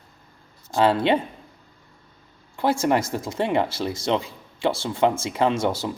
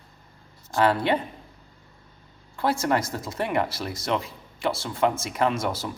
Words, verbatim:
And yeah, quite a nice little thing actually. So if you've got some fancy cans or something,